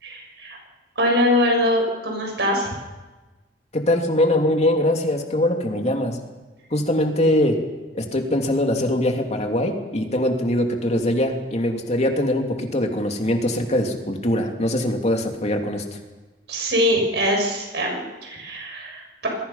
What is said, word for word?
Hola Eduardo, ¿cómo estás? ¿Qué tal, Jimena? Muy bien, gracias. Qué bueno que me llamas. Justamente estoy pensando en hacer un viaje a Paraguay y tengo entendido que tú eres de allá y me gustaría tener un poquito de conocimiento acerca de su cultura. No sé si me puedes apoyar con esto. Sí, es, em, pa-